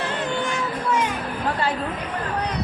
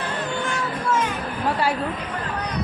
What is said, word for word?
मग काय घेऊ?